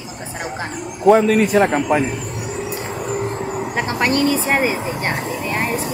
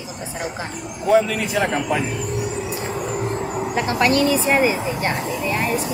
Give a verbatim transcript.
¿Cuándo inicia la campaña? La campaña inicia desde ya, la idea es